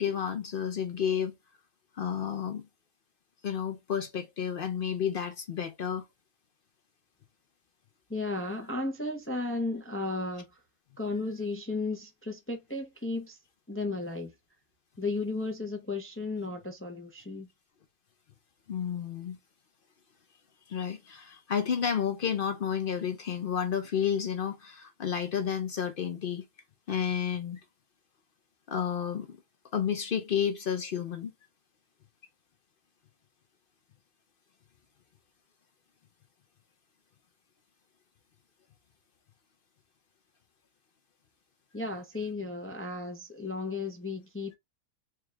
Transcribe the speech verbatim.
give answers, it gave uh, you know perspective, and maybe that's better. Yeah, answers and uh, conversations, perspective keeps them alive. The universe is a question, not a solution. Hmm. Right. I think I'm okay not knowing everything. Wonder feels, you know, lighter than certainty, and uh, a mystery keeps us human. Yeah, same here. As long as we keep